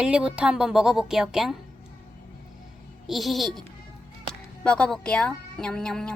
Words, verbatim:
젤리부터 한번 먹어볼게요. 깽. 이히히. 먹어볼게요. 냠냠냠.